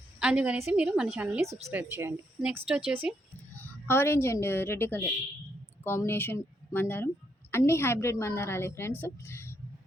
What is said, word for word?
అందుకనేసి మీరు మన ఛానల్ని సబ్స్క్రైబ్ చేయండి. నెక్స్ట్ వచ్చేసి orange and red colour combination మందారం, అన్ని హైబ్రిడ్ మందారాలే ఫ్రెండ్స్.